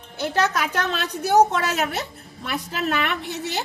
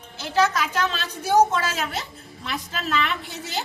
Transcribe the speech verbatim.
এটা কাঁচা মাছ দিয়েও করা যাবে, মাছটা না ভেজে